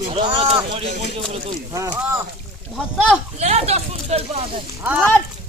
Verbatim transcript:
ভাত দাও, লে দশ কুইন্টাল পাবে। আর